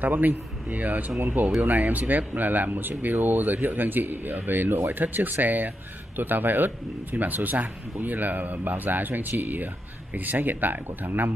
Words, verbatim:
Ta Bắc Ninh. Thì uh, trong khuôn khổ video này em xin phép là làm một chiếc video giới thiệu cho anh chị về nội ngoại thất chiếc xe Toyota Vios phiên bản số sàn, cũng như là báo giá cho anh chị cái chính sách hiện tại của tháng năm